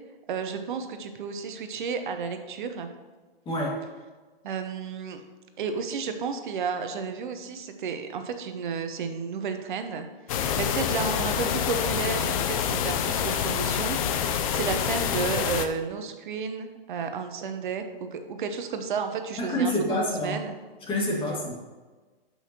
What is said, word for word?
heu, je pense que tu peux aussi switcher à la lecture. Ouais. Hem et aussi je pense qu'il y a j'avais vu aussi c'était en fait une, heu, c'est une nouvelle trend, mais peut-être déjà rendue un peu plus populaire du fait de faire plus de promotion. C'est la trend de, heu, no screen, heu, on Sunday ou q ou quelque chose comme ça. En fait, tu Ah, je choisis un jour connaissais dans pas la ça. semaine Je connaissais pas ça.